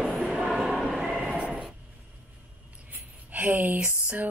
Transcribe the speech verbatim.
Hey, so